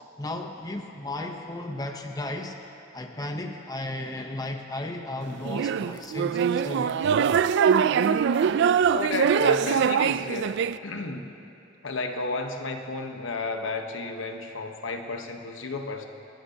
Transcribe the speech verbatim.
Now, if my phone battery dies, I panic. I like I have lost You, you're No, being there's more. No, The no, first time I ever broke no, no. There's there's a there's a big there's a big like uh, once my phone uh, battery went from five percent to zero percent.